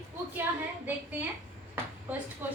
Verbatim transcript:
वो क्या है देखते हैं। First question